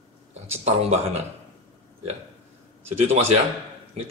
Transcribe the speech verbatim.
yang cetar membahana. Ya. Jadi itu Mas ya, ini